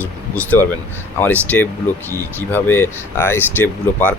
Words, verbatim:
বুঝতে পারবেন আমার স্টেপগুলো কি, কিভাবে স্টেপগুলো পার